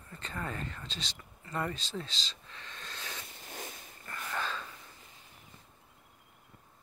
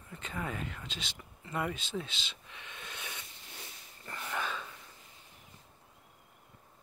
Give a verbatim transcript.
Okay, I just noticed this.